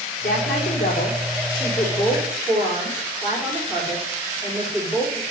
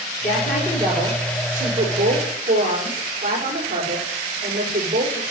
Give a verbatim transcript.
Gas light is level. She put both forearms flat on the carpet and lifted both